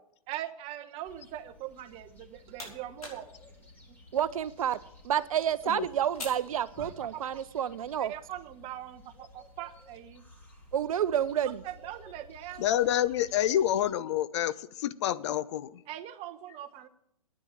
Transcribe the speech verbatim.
Walking path, but eh, sabi bi awo drive bi a proton kwan ni so on menya o. Owura owura owura ni. Da da bi eh yi wo ho no mo eh footpath da ho ko. Enye ho mfo no ofa